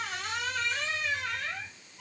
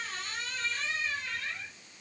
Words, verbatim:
(no speech)